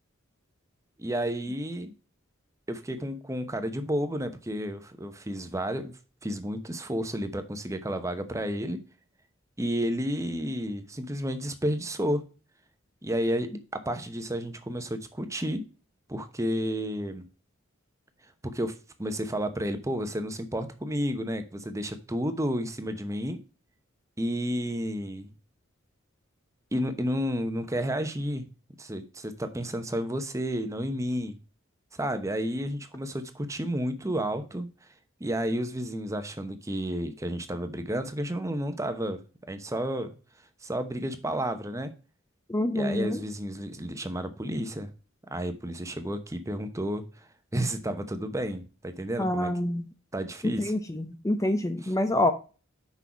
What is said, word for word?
E aí eu fiquei com, com cara de bobo, né? Porque eu, eu fiz vários, fiz muito esforço ali para conseguir aquela vaga para ele e ele simplesmente desperdiçou. E aí a partir disso a gente começou a discutir, porque porque eu comecei a falar para ele, pô, você não se importa comigo, né? Que você deixa tudo em cima de mim e e, não, e não, não quer reagir. Você, você tá pensando só em você e não em mim, sabe? Aí a gente começou a discutir muito alto, e aí os vizinhos achando que, que a gente tava brigando, só que a gente não, não tava, a gente só, só briga de palavra, né? E aí os Uhum. vizinhos li- li- chamaram a polícia. Aí a polícia chegou aqui e perguntou se tava tudo bem. Tá entendendo como é Ah, que tá difícil? entendi, entendi. Mas, ó.